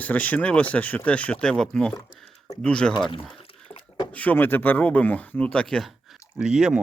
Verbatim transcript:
Розчинилося, що те, що те вапно дуже гарно. Що ми тепер робимо? Ну так я льємо.